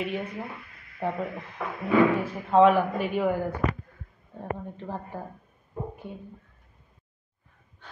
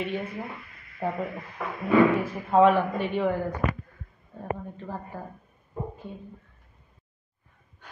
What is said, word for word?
বেরিয়ে আসলাম, তারপরে এসে খাওয়ালাম, রেডি হয়ে গেছে, এখন একটু ভাতটা খেয়ে